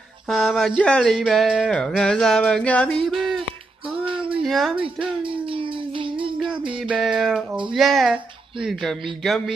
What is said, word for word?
I'm a jelly bear, cause I'm a gummy bear. Oh, I'm a yummy, yummy gummy bear. Oh yeah, gummy, gummy.